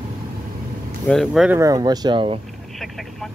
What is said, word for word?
Right, right around rush hour. six six one.